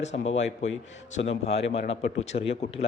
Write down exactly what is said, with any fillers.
സംഭവമായിപ്പോയി. സ്വന്തം ഭാര്യ മരണപ്പെട്ടു, ചെറിയ കുട്ടികൾ